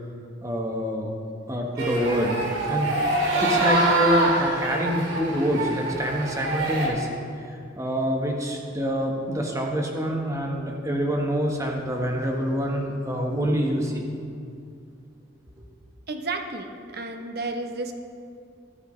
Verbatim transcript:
uh, uh, to the world. And it's like uh, carrying two roles, like standing simultaneously, uh, which the, the strongest one and everyone knows, and the vulnerable one uh, only you see. Exactly. And there is this